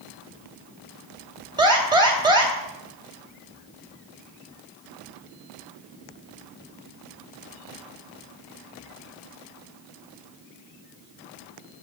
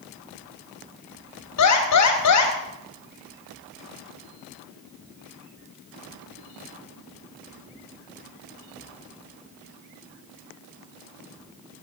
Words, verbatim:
(no speech)